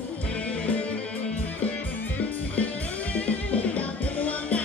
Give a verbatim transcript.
(no speech)